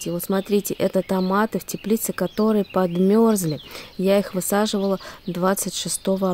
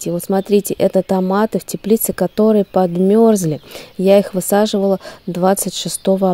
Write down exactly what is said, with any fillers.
Вот смотрите, это томаты в теплице, которые подмерзли. Я их высаживала двадцать шестого